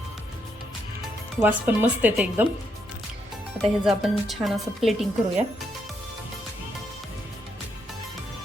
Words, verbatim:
वास पण मस्त येते एकदम. आता ह्याचं आपण छान असं प्लेटिंग करूया.